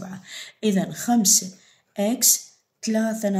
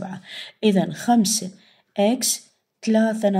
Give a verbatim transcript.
إذا خمسة إكس ثلاثة